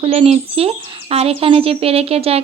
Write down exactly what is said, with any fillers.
খুলে নিচ্ছি। আর এখানে যে পেরেকের জায়গা